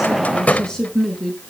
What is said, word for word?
C'est submitted.